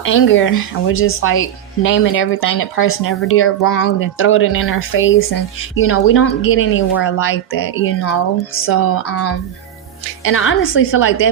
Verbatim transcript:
anger, and we're just like naming everything that person ever did wrong and throw it in their face. And, you know, we don't get anywhere like that, you know. So, um, and I honestly feel like that